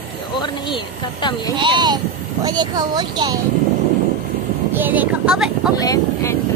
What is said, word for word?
और नहीं है, खत्म यही है। वो देखो वो क्या है, ये देखो। अबे अबे